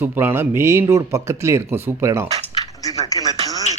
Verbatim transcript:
சூப்பரான main road பக்கத்துலேயே இருக்கும். சூப்பர் இடம்.